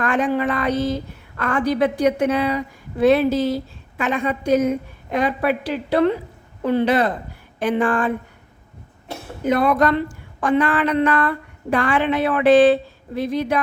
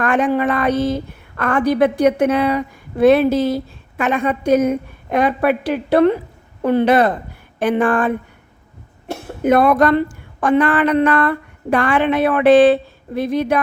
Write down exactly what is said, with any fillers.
കാലങ്ങളായി ആധിപത്യത്തിന് വേണ്ടി കലഹത്തിൽ ഏർപ്പെട്ടിട്ടും ഉണ്ട്. എന്നാൽ ലോകം ഒന്നാണെന്ന ധാരണയോടെ വിവിധ